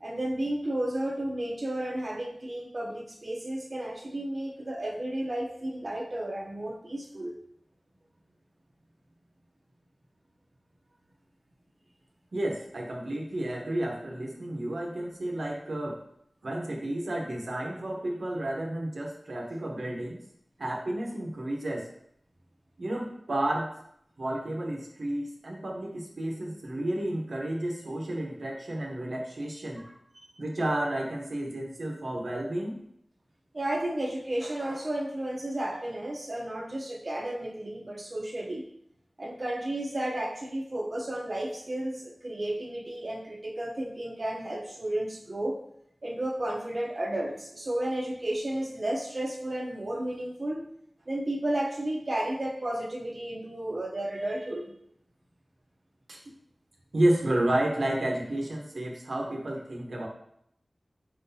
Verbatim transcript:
And then being closer to nature and having clean public spaces can actually make the everyday life feel lighter and more peaceful. Yes, I completely agree. After listening you, I can say like uh, when cities are designed for people rather than just traffic or buildings, happiness increases. You know, parks, walkable streets, and public spaces really encourages social interaction and relaxation, which are I can say essential for well-being. Yeah, I think education also influences happiness, uh, not just academically but socially. And countries that actually focus on life skills, creativity, and critical thinking can help students grow into a confident adults. So, when education is less stressful and more meaningful, then people actually carry that positivity into uh, their adulthood. Yes, you're right. Like education shapes how people think about